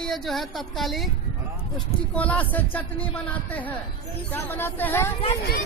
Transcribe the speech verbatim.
ये जो है तत्कालीन उसकी कोला से चटनी बनाते हैं। क्या बनाते हैं?